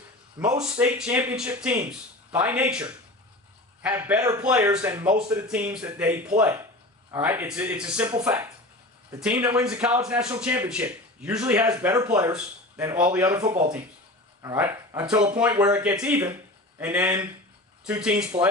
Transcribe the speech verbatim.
Most state championship teams, by nature, have better players than most of the teams that they play. All right, it's a, it's a simple fact. The team that wins the college national championship usually has better players than all the other football teams. All right, until a point where it gets even, and then two teams play.